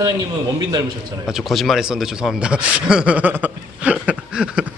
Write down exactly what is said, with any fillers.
사장님은 원빈 닮으셨잖아요. 아, 저 거짓말 했었는데 죄송합니다.